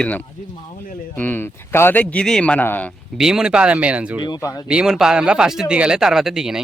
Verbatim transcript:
కాకపోతే గిది మన భీముని పాదం పోయినాం చూడు, భీముని పాదంలో ఫస్ట్ దిగలే, తర్వాత దిగినాయి.